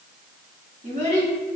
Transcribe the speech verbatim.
You ready?